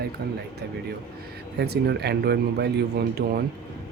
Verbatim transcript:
icon, like the video. Friends, in your Android mobile you want to on